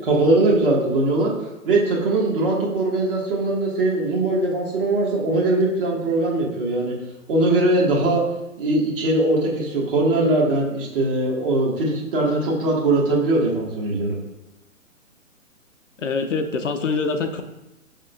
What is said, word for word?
Kafalarını güzel kullanıyorlar. Ve takımın duran top organizasyonlarında senin uzun boy defansların varsa ona göre bir plan program yapıyor. Yani ona göre daha içeri orta kesiyor. Kornerlerden, işte o frikiklerden çok rahat gol atabiliyor defans oyuncuları. Evet evet, defans oyuncuları zaten